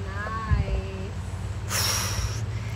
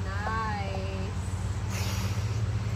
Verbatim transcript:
Nice.